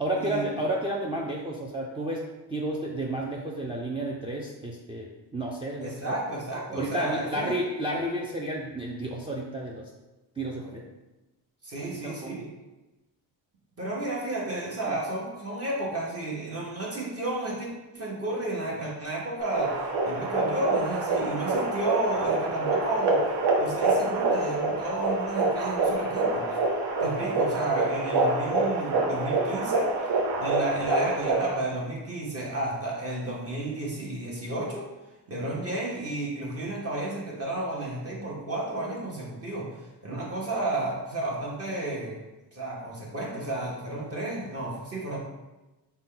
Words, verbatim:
Ahora tiran, de, ahora tiran de más lejos, o sea, tú ves tiros de, de más lejos de la línea de tres, este, no sé. Exacto, exacto. Ahorita o sea, Larry, Larry Bird sería el, el dios ahorita de los tiros de tres. Sí, sí, sí. Pero mira, fíjate, o sea, son, son épocas, sí. No, no existió Stephen Curry en la, en la época de Michael Jordan, así, y no existió tampoco, o sea, ese nombre de todos los estrellas de un solo equipo. También, o sea, en el dos mil quince, en la, en la, en la etapa del dos mil quince hasta el dos mil dieciocho, LeBron James y los Cleveland Cavaliers se enfrentaron a Golden State por cuatro años consecutivos. Era una cosa, o sea, bastante, o sea, consecuente, o sea, fueron tres, no, sí, fueron